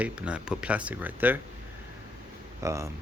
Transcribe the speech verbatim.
tape, and I put plastic right there. Um,